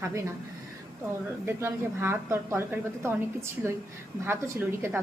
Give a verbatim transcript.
খাবে না। তো দেখলাম যে ভাত তরকারি পাতে তো অনেক কিছু ছিলই, ভাতও ছিল, ওদিকে